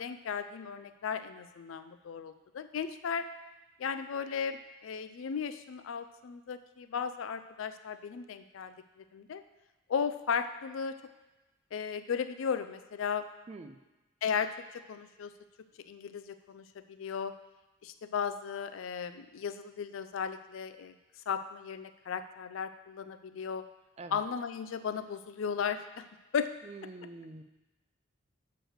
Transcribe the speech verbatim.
denk geldiğim örnekler en azından bu doğrultuda. Gençler, yani, böyle, eee, yirmi yaşın altındaki bazı arkadaşlar benim denk geldiklerimde o farklılığı çok, eee, görebiliyorum. Mesela Hımm. eğer Türkçe konuşuyorsa Türkçe, İngilizce konuşabiliyor. İşte, bazı, emm, yazılı dilde özellikle, eee, kısaltma yerine karakterler kullanabiliyor. Evet. Anlamayınca bana bozuluyorlar. Hımm.